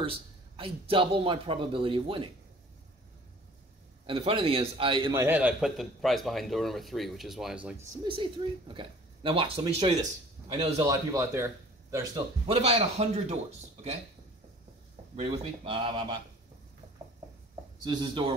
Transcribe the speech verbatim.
I double my probability of winning. And the funny thing is, I in my head, I put the prize behind door number three, which is why I was like, did somebody say three? Okay. Now watch, let me show you this. I know there's a lot of people out there that are still, what if I had one hundred doors, okay? Everybody with me? Bah, bah, bah. So this is door